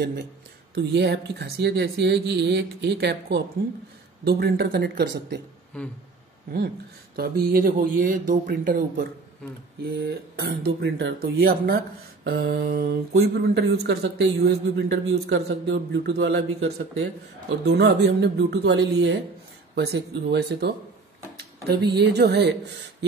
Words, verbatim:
में। तो ये ऐप की खासियत ऐसी है कि एक एक ऐप को अपन दो प्रिंटर कनेक्ट कर सकते हैं। हम्म तो अभी ये देखो, ये दो प्रिंटर है ऊपर, ये दो प्रिंटर, तो ये अपना आ, कोई भी प्रिंटर यूज कर सकते हैं, यूएसबी प्रिंटर भी यूज कर सकते हैं और ब्लूटूथ वाला भी कर सकते हैं। और दोनों अभी हमने ब्लूटूथ वाले लिए हैं वैसे वैसे तो तभी ये जो है